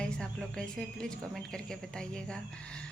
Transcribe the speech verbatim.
Guys आप लोग कैसे, प्लीज़ कमेंट करके बताइएगा।